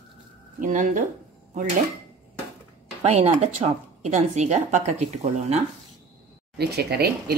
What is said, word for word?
ಇನ್ನೊಂದು ಒಳ್ಳೆ ಫೈನ್ ಆದ ಚಾಪ್ ಇದನ್ನು ಈಗ ಪಕ್ಕಕ್ಕೆ ಇಟ್ಟುಕೊಳ್ಳೋಣ. ವೀಕ್ಷಕರೇ,